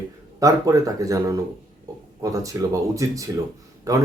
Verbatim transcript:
তারপরে তাকে জানানো কথা ছিল বা উচিত ছিল। কারণ